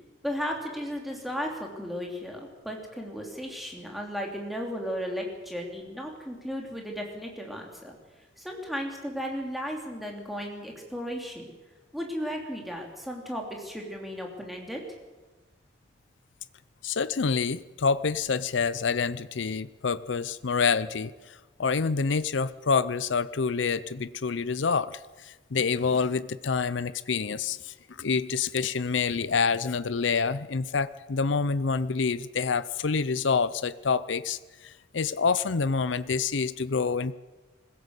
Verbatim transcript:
Perhaps it is a desire for closure, but conversation, unlike a novel or a lecture, need not conclude with a definitive answer. Sometimes the value lies in the ongoing exploration. Would you agree that some topics should remain open ended? Certainly, topics such as identity, purpose, morality, or even the nature of progress are too layered to be truly resolved. They evolve with the time and experience. Each discussion merely adds another layer. In fact, the moment one believes they have fully resolved such topics is often the moment they cease to grow in